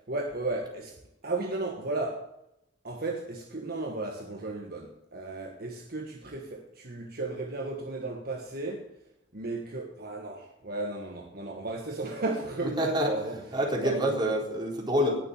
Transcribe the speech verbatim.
Ouais, ouais, ouais. Est-ce- Ah oui, non, non, voilà. En fait, est-ce que... Non, non, voilà, c'est bon, j'en ai une bonne. Euh, est-ce que tu préfères... Tu, tu aimerais bien retourner dans le passé, mais que... Ah non. Ouais, non, non, non, non, non, on va rester sur la première. Ah, t'inquiète pas, c'est c'est- c'est drôle.